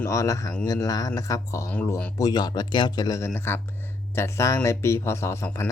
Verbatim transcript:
อรหังเงินล้านนะครับของหลวงปู่หยอดวัดแก้วเจริญนะครับจัดสร้างในปีพศสองพัน